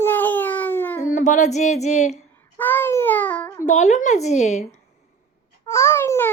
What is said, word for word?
বলো যে যে বলো না যে